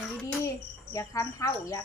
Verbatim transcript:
ดีๆอย่าคันเท้าอย่า